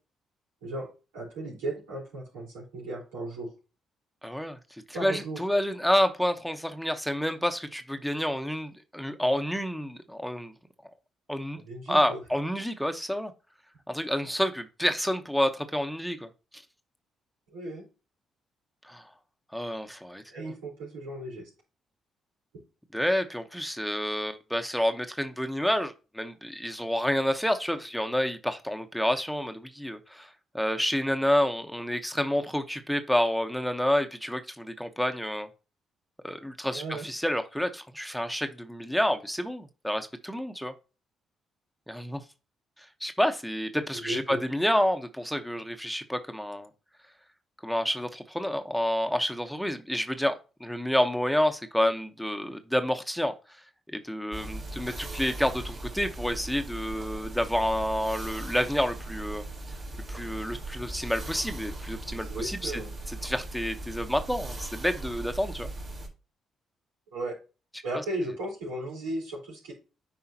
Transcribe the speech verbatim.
Genre, Apple, ils gagnent un virgule trente-cinq milliard par jour. Ah voilà, tu tu Par imagines tu jour. imagines un virgule trente-cinq milliard, c'est même pas ce que tu peux gagner en une u en une en en une En une vie, ah, quoi. en une vie, quoi, ouais, c'est ça, voilà. Un truc une somme que personne pourra attraper en une vie, quoi. Oui, oui. Ah ouais, non, faut arrêter, Et ils hein. font pas ce genre de gestes. Ouais, puis en plus, heu, bah, ça leur mettrait une bonne image, même ils auront rien à faire, tu vois? Parce qu'il y en a, ils partent en opération en mode: «Oui, heu heu, chez nana, on on est extrêmement préoccupés par, heu, nanana» et puis tu vois qu'ils font des campagnes, heu heu, ultra Ouais, ouais. superficielles alors que là, enfin, tu fais un chèque de milliards, mais c'est bon, tu as le respect de tout le monde, tu vois? Il y a un moment, je sais pas, c'est peut-être parce que j'ai pas des Exactement. milliards, hein, peut-être pour ça que je réfléchis pas comme un comme un chef d'entrepreneur un un chef d'entreprise et je veux dire, le meilleur moyen, c'est quand même de d'amortir et de, mmh, de mettre toutes les cartes de ton côté pour essayer de d'avoir un le l'avenir le plus, heu, le plus, heu, le plus optimal possible et le plus optimal possible, c'est Exactement. c'est de faire tes tes œuvres maintenant. C'est bête de d'attendre, tu vois? Ouais. Je sais Mais pas, après, je c'est pense qu'ils vont miser sur tout ce qui est